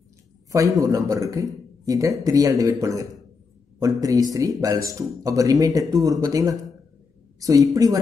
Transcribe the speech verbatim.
five ஒரு number இருக்கு. இதை three ஆல் டிவைட் பண்ணுங்க. one three is three, balance two. அப்போ ரிமைண்டர் two இருக்கு பார்த்தீங்களா? ஸோ இப்படி வர